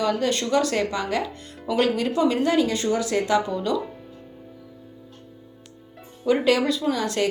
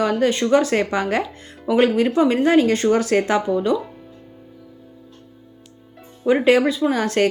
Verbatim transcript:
வந்து சுகர் சேர்ப்பாங்க. உங்களுக்கு விருப்பம் இருந்தால் நீங்கள் சுகர் சேர்த்தா போதும். ஒரு டேபிள் ஸ்பூன் நான் சே